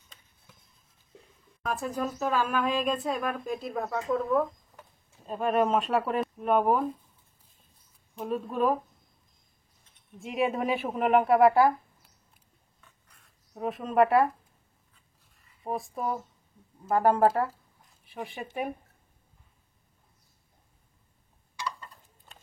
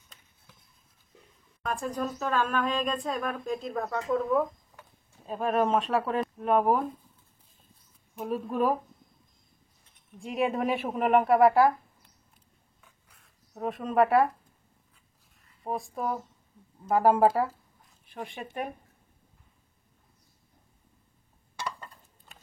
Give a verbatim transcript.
মাছের ঝোল তো রান্না হয়ে গেছে, এবার পেটির ভাপা করব। এবার মশলা করে লবণ, হলুদ গুঁড়ো, জিরে ধনে শুকনো লঙ্কা বাটা, রসুন বাটা, পোস্ত বাদাম বাটা, সর্ষের তেল,